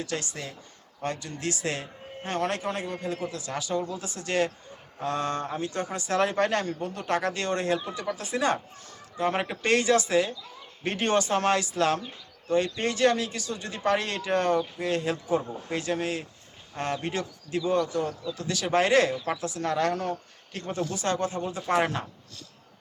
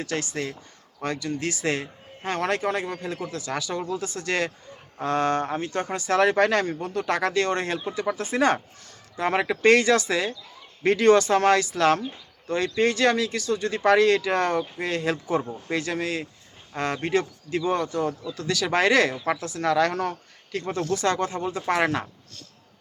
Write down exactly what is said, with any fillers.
চাইছে, কয়েকজন দিছে, হ্যাঁ অনেকে অনেকভাবে হেল্প করতেছে। আশরাফুল বলতেছে যে আমি তো এখন স্যালারি পাই না, আমি বন্ধু টাকা দিয়ে ওরে হেল্প করতে পারতেছি না, তো আমার একটা পেজ আছে ভিডিও ওসামা ইসলাম, তো এই পেজে আমি কিছু যদি পারি এটা ওকে হেল্প করব। পেজে আমি ভিডিও দিব, তো ও তো দেশের বাইরে পারতেছে না, রায়হানও ঠিকমতো গুছায় কথা বলতে পারে না।